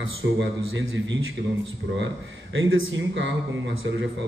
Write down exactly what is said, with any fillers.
passou a duzentos e vinte quilômetros por hora. Ainda assim, um carro, como o Marcelo já falou,